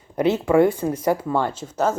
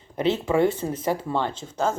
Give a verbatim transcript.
Рік провів сімдесят матчів та